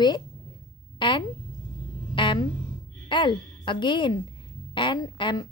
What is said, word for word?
N M L. Again N M